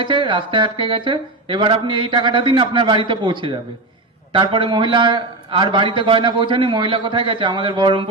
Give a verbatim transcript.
গেছে, রাস্তায় আটকে গেছে, এবার আপনি এই টাকাটা দিন, আপনার বাড়িতে পৌঁছে যাবে। তারপরে মহিলা আর বাড়িতে গয়না পৌঁছানি, মহিলা কোথায় গেছে? আমাদের বহরমপুর